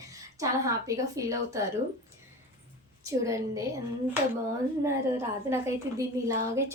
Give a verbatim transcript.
చాలా హ్యాపీగా ఫీల్ అవుతారు. చూడండి ఎంత బాగున్నారు రాధ. నాకైతే దీన్ని ఇలాగే